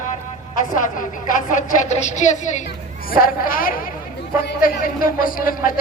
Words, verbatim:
असावी. विकासाच्या दृष्टी असलेली सरकार फक्त हिंदू मुस्लिम मध्ये